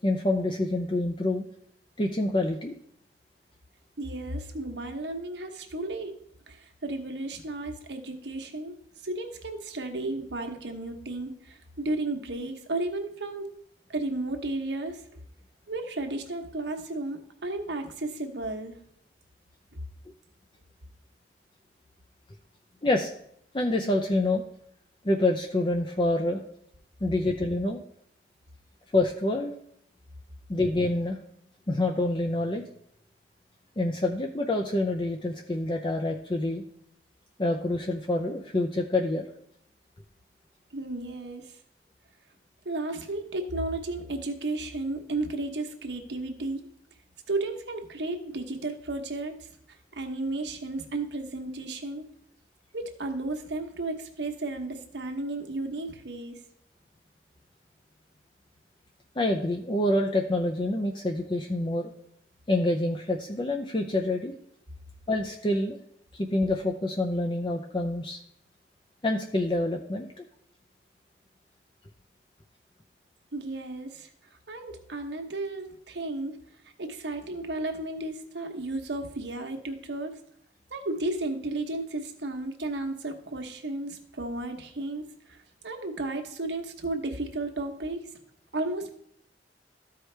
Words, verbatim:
informed decision to improve teaching quality. Yes, mobile learning has truly revolutionized education. Students can study while commuting, during breaks, or even from remote areas where traditional classrooms aren't accessible. Yes, and this also, you know, prepares student for uh, digital, you know, first world. They gain not only knowledge in subject but also, you know, digital skill that are actually uh, crucial for future career. Hmm, yes. Lastly, technology in education encourages creativity. Students can create digital projects, animations, and presentation, which allows them to express their understanding in unique ways. I agree. Overall, technology, you know, makes education more engaging, flexible, and future ready, while still keeping the focus on learning outcomes and skill development. Yes, and another thing, exciting development is the use of A I tutors. Like this intelligent system can answer questions, provide hints, and guide students through difficult topics, almost